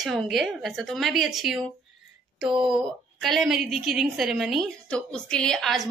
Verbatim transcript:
अच्छे होंगे। वैसे तो मैं भी अच्छी हूँ। तो कल है मेरी दी की रिंग सेरेमनी, तो उसके लिए आज